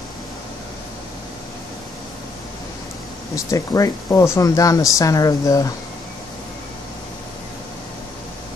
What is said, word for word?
You stick right both of them down the center of the